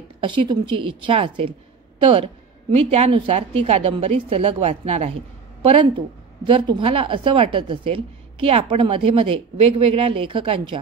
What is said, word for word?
अशी तुमची इच्छा असेल तर मी त्यानुसार ती कादंबरी सलग वाचणार आहे. परंतु जर तुम्हाला असं वाटत असेल की आपण मध्ये मध्ये वेगवेगळ्या लेखकांच्या